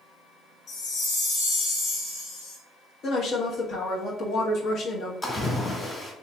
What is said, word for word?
Then I shut off the power and let the waters rush in.